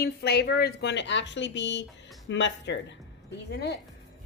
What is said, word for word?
Flavor is going to actually be mustard. Season it.